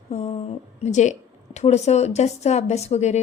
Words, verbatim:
म्हणजे थोडंसं जास्त अभ्यास वगैरे